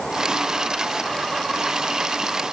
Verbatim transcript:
(no speech)